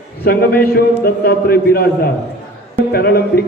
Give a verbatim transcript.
Sangameshwar Dattatray Birajdar Paralympic